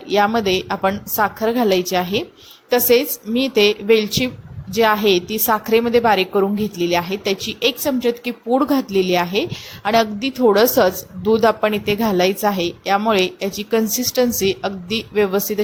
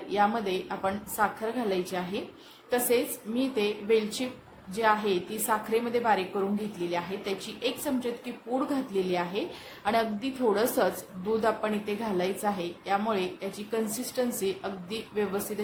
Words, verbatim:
यामध्ये आपण साखर घालायची आहे। तसेच मी ते वेलची जी आहे ती साखरेमध्ये बारीक करून घेतलेली आहे, त्याची एक चमचा इतकी पूड घातलेली आहे आणि अगदी थोडंसंच दूध आपण इथे घालायचं आहे। यामुळे याची कन्सिस्टन्सी अगदी व्यवस्थित